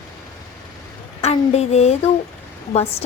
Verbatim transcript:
and ఇదేదో bus